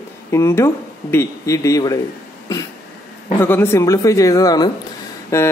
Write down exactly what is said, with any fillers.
Into D. ഈ D ഇവിടെ വരും. ഇതൊക്കെ ഒന്ന് സിംപ്ലിഫൈ ചെയ്തതാണ്.